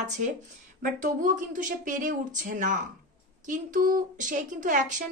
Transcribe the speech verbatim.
আছে, বাট তবুও কিন্তু সে পেরে উঠছে না, কিন্তু সে কিন্তু অ্যাকশন